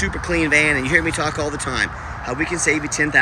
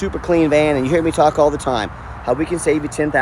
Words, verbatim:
super clean van, and you hear me talk all the time how we can save you ten thousand